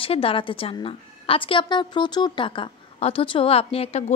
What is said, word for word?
সে দাঁড়াতে চান না। আজকে আপনার প্রচুর টাকা, অথচ আপনি একটা